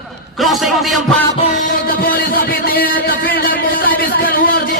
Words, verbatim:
Crossing the umpire, the ball is up in the air, the fielder Musa Biskan